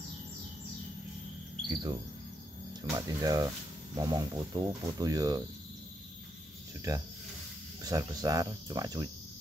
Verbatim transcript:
gitu. Cuma tinggal momong putu, putu ya sudah besar-besar, cuma